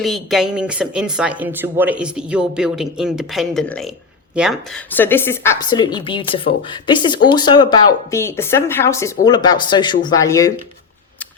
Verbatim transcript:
gaining some insight into what it is that you're building independently. Yeah, so this is absolutely beautiful. This is also about the the seventh house is all about social value.